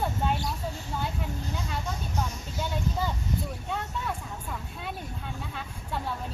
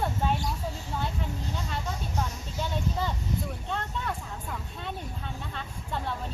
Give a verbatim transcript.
สนใจน้องสวิฟน้อยคันนี้นะคะก็ติดต่อน้องติ๊กได้เลยที่เบอร์ศูนย์ เก้า เก้า สาม สอง ห้า หนึ่ง ศูนย์ ศูนย์นะคะสำหรับวันนี้